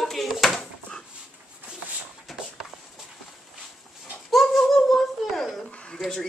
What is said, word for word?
Okay. What was that? You guys are